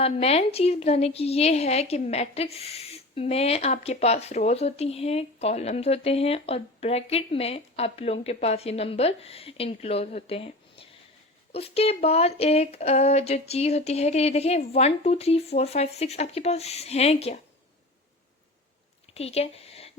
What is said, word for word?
Main चीज़ बताने की ये है कि मैट्रिक्स में आपके पास रोज होती हैं, कॉलम्स होते हैं और ब्रैकेट में आप लोगों के पास ये नंबर इनक्लोज होते हैं। उसके बाद एक जो चीज़ होती है कि ये देखें one two three four five six आपके पास हैं क्या, ठीक है।